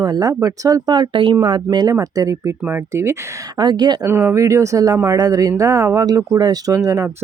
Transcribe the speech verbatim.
ಅಲ್ಲ, ಬಟ್ ಸ್ವಲ್ಪ ಟೈಮ್ ಆದಮೇಲೆ ಮತ್ತೆ ರಿಪೀಟ್ ಮಾಡ್ತೀವಿ. ಹಾಗೆ ವೀಡಿಯೋಸ್ ಎಲ್ಲ ಮಾಡೋದ್ರಿಂದ ಆವಾಗಲೂ ಕೂಡ ಎಷ್ಟೊಂದು ಜನ ಅಬ್ಸರ್ವ್